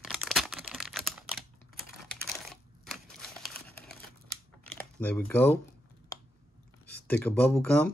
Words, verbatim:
There we go. Stick of bubble gum.